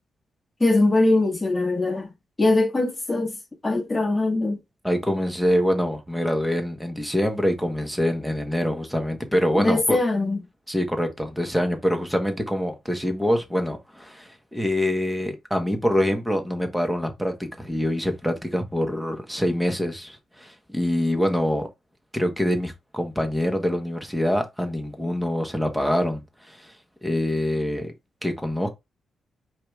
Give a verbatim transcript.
Que es un buen inicio, la verdad. ¿Y hace cuánto estás ahí trabajando? Ahí comencé, bueno, me gradué en, en diciembre y comencé en, en enero justamente, pero De bueno, este pues, año. sí, correcto, de este año, pero justamente como decís vos, bueno, eh, a mí, por ejemplo, no me pagaron las prácticas y yo hice prácticas por seis meses y bueno, creo que de mis compañeros de la universidad a ninguno se la pagaron. Eh, que conozco